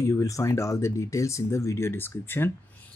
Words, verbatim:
You will find all the details in the video description.